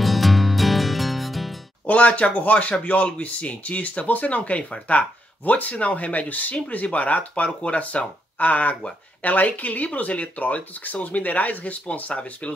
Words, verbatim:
Olá, Thiago Rocha, biólogo e cientista. Você não quer infartar? Vou te ensinar um remédio simples e barato para o coração. A água. Ela equilibra os eletrólitos, que são os minerais responsáveis pelo